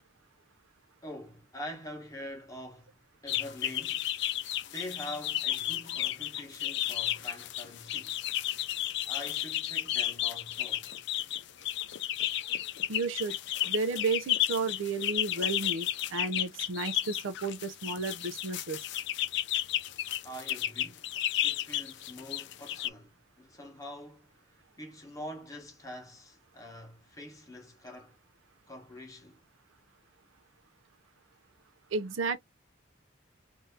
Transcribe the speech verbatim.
Oh, I have heard of Everlane. They have a good reputation for transparency. I should check them out more. You should. Their basics are really well made, and it's nice to support the smaller businesses. I agree. It feels more personal. Somehow, it's not just as a faceless corrupt corporation. Exact